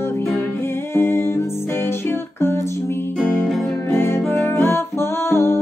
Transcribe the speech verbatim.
of your hand, say she'll catch me.